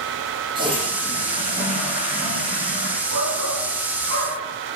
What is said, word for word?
(no speech)